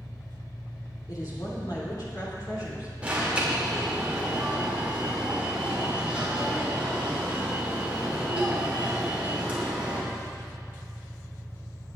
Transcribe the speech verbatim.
It is one of my witchcraft treasures.